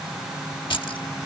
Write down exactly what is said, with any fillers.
(no speech)